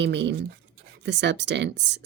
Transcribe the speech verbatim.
naming the substance.